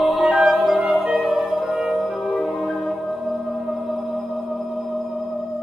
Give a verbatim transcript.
(no speech)